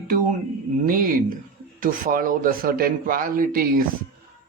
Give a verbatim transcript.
to need to follow the certain qualities